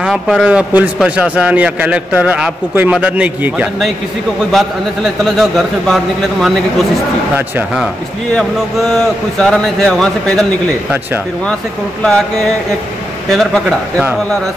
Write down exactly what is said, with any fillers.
यहाँ पर पुलिस प्रशासन या कलेक्टर आपको कोई मदद नहीं की क्या? नहीं, किसी को कोई बात अंदर चले चले जाओ, घर से बाहर निकले तो मारने की कोशिश थी। अच्छा, हाँ, इसलिए हम लोग कोई सहारा नहीं थे, वहाँ से पैदल निकले। अच्छा, फिर वहाँ से कोटला आके एक टेलर पकड़ा, टेलर वाला